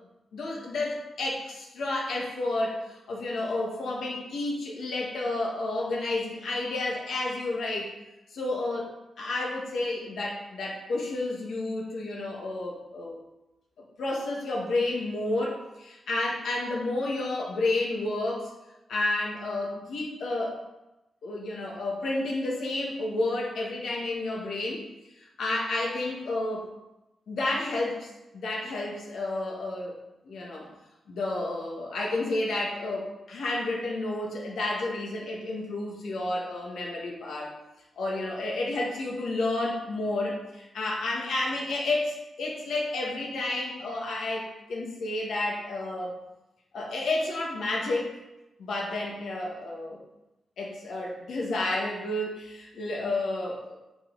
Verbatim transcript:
those that extra effort of you know uh, forming each letter, uh, organizing ideas as you write. So uh, I would say that that pushes you to you know uh, uh, process your brain more, and and the more your brain works and uh, keep uh, uh, you know uh, printing the same word every time in your brain. I, I think uh, that helps that helps uh, uh, you know the I can say that uh, handwritten notes, that's the reason it improves your uh, memory part, or you know it, it helps you to learn more. uh, I, I mean it- it's it's like every time uh, I can say that uh, uh, it- it's not magic, but then you know, uh, it's uh, desirable. uh,